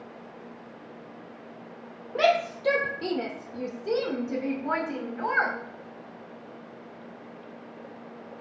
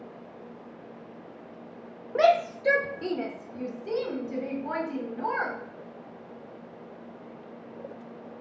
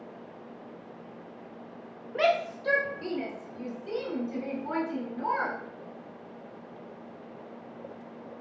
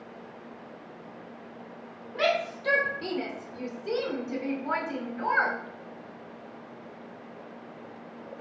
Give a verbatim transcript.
Mister Penis, you seem to be pointing north.